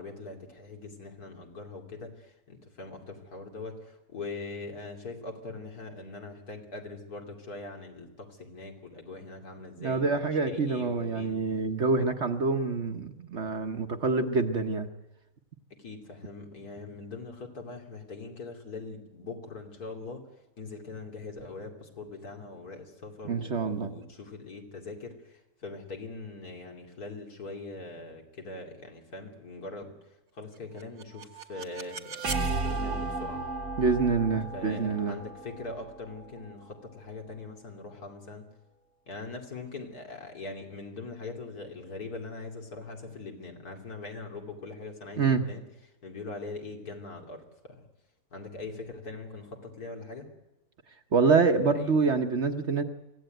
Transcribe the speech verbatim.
العربيات اللي هتتحجز ان احنا نأجرها وكده. انت فاهم اكتر في الحوار دوت. وانا شايف اكتر ان احنا ان انا محتاج ادرس برضك شويه عن الطقس هناك والاجواء هناك عامله ازاي يعني دي حاجة واشتري أكيد. ايه اه ومنين. يعني الجو هناك عندهم آه، متقلب جدا يعني. اكيد. فاحنا م- يعني من ضمن الخطه بقى احنا محتاجين كده خلال بكره ان شاء الله ننزل كده نجهز اوراق الباسبور بتاعنا واوراق السفر إن شاء و- الله. وتشوف الايه التذاكر. فمحتاجين يعني خلال شويه كده يعني فاهم مجرد خلاص كده كلام نشوف آه، نسافر ونعمله بسرعه. بإذن الله بإذن الله. فعندك فكره اكتر ممكن نخطط لحاجه تانية مثلا نروحها مثلا. يعني انا نفسي ممكن آه، يعني من ضمن الحاجات الغ- الغريبه اللي انا عايز الصراحه اسافر لبنان. انا عارف انها بعيده عن اوروبا وكل حاجه بس انا عايز امم لبنان. اللي بيقولوا عليها ايه الجنه على الارض. فعندك اي فكره تانية ممكن نخطط ليها ولا حاجه؟ والله برضو يعني بمناسبة إن